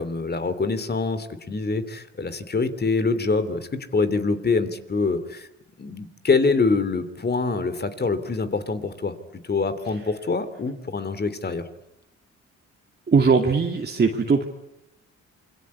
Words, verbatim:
Comme, heu, la reconnaissance que tu disais, heu, la sécurité, le job. Est-ce que tu pourrais développer un petit peu, heu, quel est le le point, le facteur le plus important pour toi? Plutôt apprendre pour toi ou pour un enjeu extérieur? Aujourd'hui, c'est plutôt